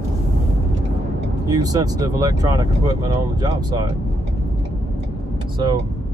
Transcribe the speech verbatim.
use sensitive electronic equipment on the job site. So